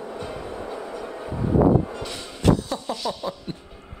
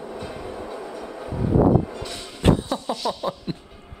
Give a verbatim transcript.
Oh,